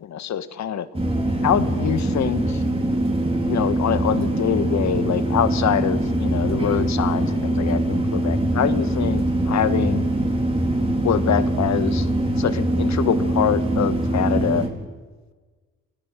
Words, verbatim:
You know, so is Canada. How do you think, you know, on, on the day-to-day, like outside of, you know, the road signs and things like that in Quebec, how do you think having Quebec as such an integral part of Canada